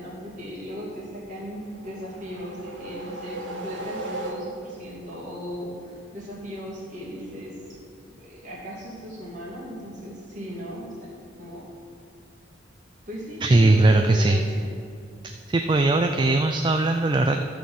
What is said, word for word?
Y luego te sacan desafíos de que, no sé, completas el dos por ciento o desafíos que dices, ¿acaso esto es humano? Entonces, sí, ¿no? O sea, como, pues sí, Sí, claro que sí. parece. Sí, pues y ahora que hemos estado hablando, la verdad